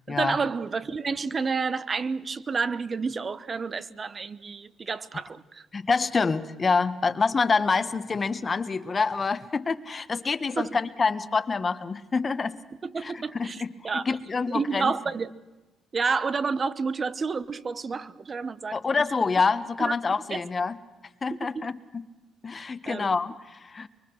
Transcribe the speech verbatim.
Dann Ja. aber gut, weil viele Menschen können ja nach einem Schokoladenriegel nicht aufhören und essen dann irgendwie die ganze Packung. Das stimmt, ja. Was man dann meistens den Menschen ansieht, oder? Aber das geht nicht, sonst kann ich keinen Sport mehr machen. Ja, Gibt's irgendwo Grenzen? Ja, oder man braucht die Motivation, um Sport zu machen. Oder wenn man sagt, Oder so, ja, so kann man's auch sehen, ja. Genau.